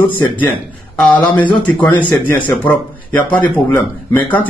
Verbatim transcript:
C'est bien. À la maison, tu connais, c'est bien, c'est propre. Il n'y a pas de problème. Mais quand